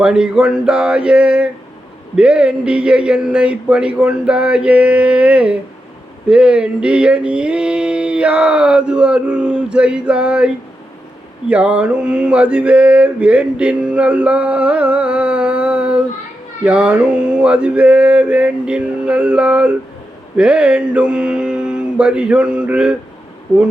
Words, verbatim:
பணிகொண்டாயே வேண்டிய என்னை பணிகொண்டாயே வேண்டிய நீ யாது அருள் செய்தாய் யானும் அதுவே வேண்டின் அல்லால் யானும் அதுவே வேண்டின் அல்லால் வேண்டும் பரிசொன்று